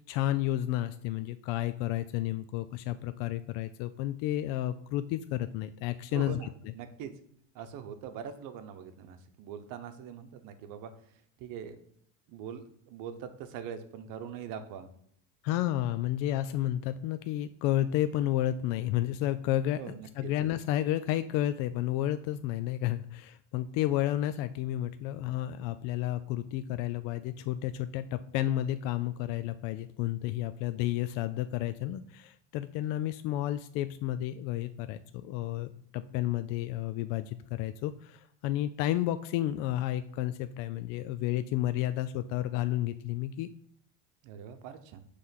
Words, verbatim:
छान योजना असते म्हणजे काय करायचं नेमकं, कशाप्रकारे करायचं, पण ते अ, कृतीच करत नाहीत, हो ॲक्शनच ना, घेत नाहीत. नक्कीच. असं होतं बऱ्याच लोकांना बघितलं मी असं, की बोलताना असं ते म्हणतात ना, की बाबा ठीक आहे, बोल बोलतात तर सगळेच, पण करूनही दाखवा. हां, म्हणजे असं म्हणतात ना, की कळतंय पण वळत नाही. म्हणजे सगळ्या हो, नक्कीच. सगळ्यांना सगळं काही कळतंय, पण वळतच नाही, नाही का? मग ते वळवण्यासाठी मी म्हटलं, हां, आपल्याला कृती करायला पाहिजे. छोट्या-छोट्या टप्प्यांमध्ये कामं करायला पाहिजेत. कोणतंही आपल्याला ध्येय साध्य करायचं ना, तर त्यांना मी स्मॉल स्टेप्समध्ये अ, हे करायचो, अ, टप्प्यांमध्ये अ, विभाजित करायचो आणि टाईम बॉक्सिंग हा एक कन्सेप्ट आहे. म्हणजे वेळेची मर्यादा स्वतःवर घालून घेतली मी, की अरे वाह! फारच छान.